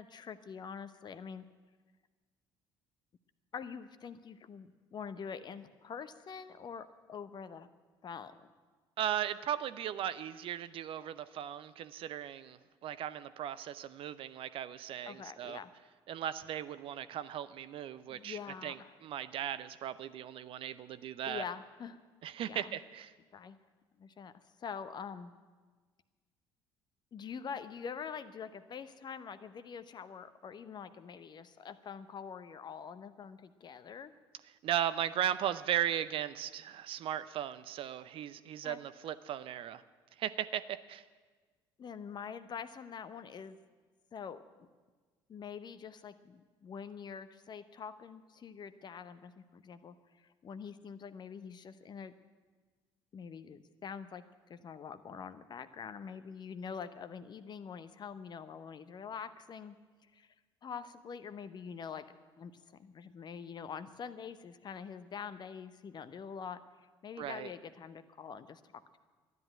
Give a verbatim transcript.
tricky, honestly. I mean, are you think you want to do it in person or over the phone? Uh, it'd probably be a lot easier to do over the phone, considering like I'm in the process of moving, like I was saying. Okay, so yeah. Unless they would want to come help me move, which yeah. I think my dad is probably the only one able to do that. Yeah. yeah. I understand that. So, um, do you guys, do you ever like do like a FaceTime, like a video chat, where, or even like a, maybe just a phone call where you're all on the phone together? No, my grandpa's very against smartphones, so he's he's in the flip phone era. Then my advice on that one is, so maybe just like when you're, say, talking to your dad, I'm just for example, when he seems like maybe he's just in a, maybe it sounds like there's not a lot going on in the background, or maybe you know like of an evening when he's home, you know, when he's relaxing, possibly, or maybe you know like, I'm just saying, maybe you know on Sundays is kind of his down days, he don't do a lot. Maybe right. that'd be a good time to call and just talk to him.